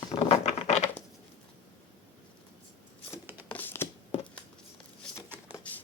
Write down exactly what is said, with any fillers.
(no speech)